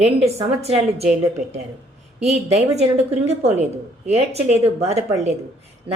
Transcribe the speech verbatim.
రెండు సంవత్సరాలు జైల్లో పెట్టారు. ఈ దైవజనుడు కృంగిపోలేదు, ఏడ్చలేదు, బాధపడలేదు.